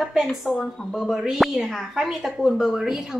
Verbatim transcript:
ก็เป็นโซนของเบอร์เบอรี่นะคะฝ้ายมีตระกูลเบอร์เบอรี่ทั้ง